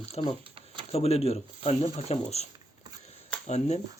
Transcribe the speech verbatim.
Tamam. Kabul ediyorum. Annem hakem olsun. Annem